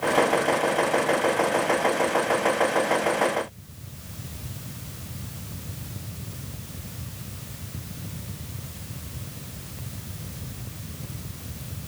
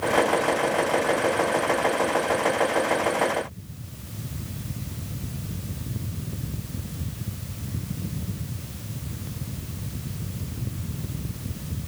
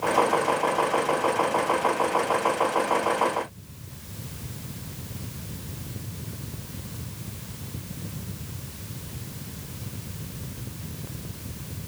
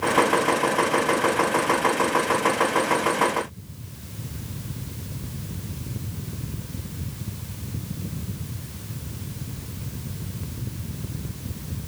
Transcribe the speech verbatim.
(no speech)